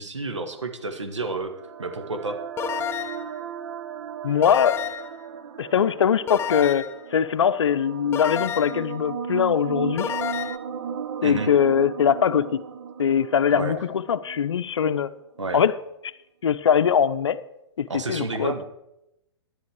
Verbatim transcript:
Si, genre, c'est quoi qui t'a fait dire euh, bah, pourquoi pas? Moi, je t'avoue, je t'avoue, je pense que c'est c'est marrant, c'est la raison pour laquelle je me plains aujourd'hui, c'est Mhm. que c'est la fac aussi. C'est ça avait l'air Ouais. beaucoup trop simple. Je suis venu sur une. En Ouais. fait, je suis arrivé en mai et En c'était session des quoi? grades?